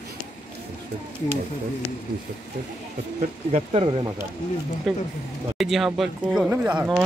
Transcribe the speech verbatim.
इकहत्तर हो रहे हैं यहाँ पर को